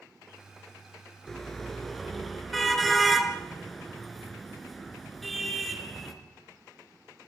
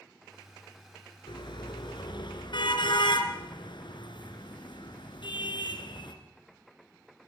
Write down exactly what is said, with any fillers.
(no speech)